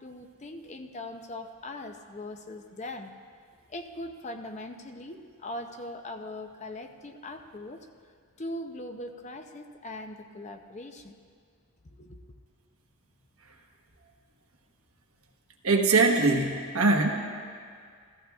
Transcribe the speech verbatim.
to think in terms of us versus them. It could fundamentally alter our collective approach to global crisis and the collaboration. Exactly. And